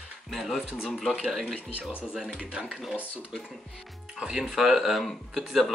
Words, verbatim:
Mehr läuft in so einem Vlog ja eigentlich nicht, außer seine Gedanken auszudrücken. Auf jeden Fall ähm, wird dieser Vlog